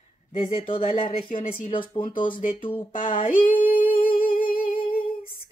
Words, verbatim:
desde todas las regiones y los puntos de tu país.